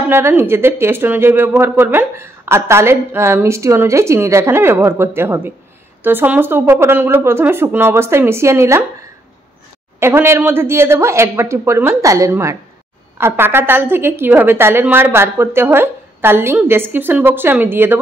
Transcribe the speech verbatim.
আপনারা নিজেদের টেস্ট অনুযায়ী ব্যবহার করবেন আর তালের মিষ্টি অনুযায়ী চিনিটা এখানে ব্যবহার করতে হবে। তো সমস্ত উপকরণগুলো প্রথমে শুকনো অবস্থায় মিশিয়ে নিলাম। এখন এর মধ্যে দিয়ে দেব এক বাটি পরিমাণ তালের মাড়। আর পাকা তাল থেকে কিভাবে তালের মাড় বার করতে হয় তার লিঙ্ক ডেসক্রিপশন বক্সে আমি দিয়ে দেবো।